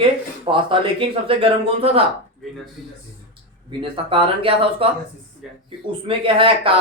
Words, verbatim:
पास था, लेकिन सबसे गर्म कौन सा था? वीनस। वीनस था। कारण क्या था उसका? कि उसमें क्या है,